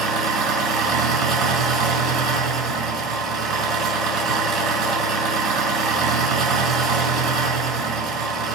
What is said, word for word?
(no speech)